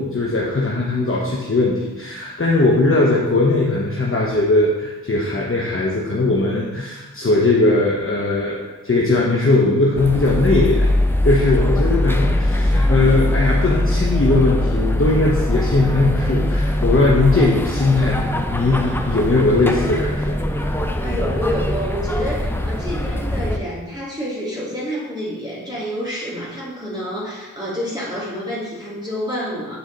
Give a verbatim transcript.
就是在课堂上很早去提问题。但是我不知道在国内可能上大学的这个孩那个孩子，可能我们所这个呃这个就像您说，我们都可能比较内敛，就是我觉得可能呃哎呀不能轻易问问题，我们都应该自己的心里很苦。我不知道您这种心态，您有没有过类似的感受？有过有过，我觉得呃这边的人他确实，首先他们的语言占优势嘛，他们可能呃就想到什么问题他们就问了嘛。